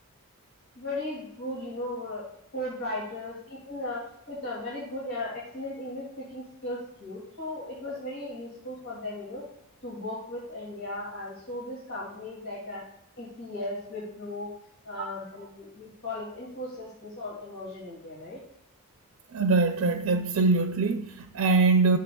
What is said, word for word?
very good, you know, uh, code writers, people uh, with a very good, uh, excellent English speaking skills too. So it was very useful for them, you know, to work with India. And so these companies like uh, T C S, Wipro, uh, we call it Infosys, this all emerged in India, right? Right, right, absolutely. And uh,